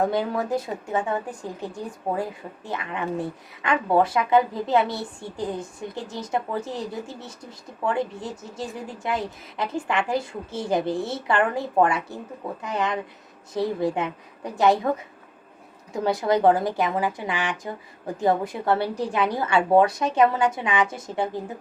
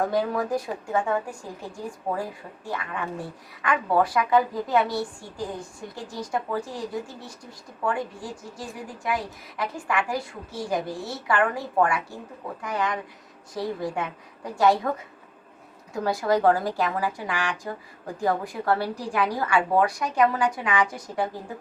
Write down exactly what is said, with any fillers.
গরমের মধ্যে সত্যি কথা বলতে সিল্কের জিনিস পরে সত্যি আরাম নেই। আর বর্ষাকাল ভেবে আমি এই শীতে সিল্কের জিনিসটা পরেছি, যদি বৃষ্টি বৃষ্টি পরে ভিজে ভিজে যদি যাই অ্যাটলিস্ট তাড়াতাড়ি শুকিয়ে যাবে, এই কারণেই পরা। কিন্তু কোথায় আর সেই ওয়েদার। তো যাই হোক, তোমরা সবাই গরমে কেমন আছো না আছো অতি অবশ্যই কমেন্টে জানিও, আর বর্ষায় কেমন আছো না আছো সেটাও কিন্তু